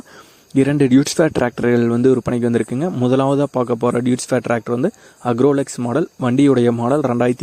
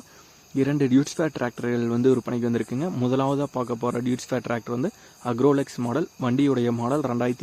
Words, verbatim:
இரண்டு டியூட்ஸ்ஃபேர் டிராக்டர்கள் வந்து விற்பனைக்கு வந்திருக்குங்க. முதலாவதாக பார்க்க போகிற டியூட்ஸ்ஃபேர் டிராக்டர் வந்து அக்ரோலெக்ஸ் மாடல். வண்டியுடைய மாடல் ரெண்டாயிரத்தி